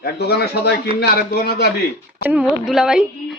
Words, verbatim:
এক দোকানে সদাই কিনে আরেক দোকানে যাবি মুদ দুলাভাই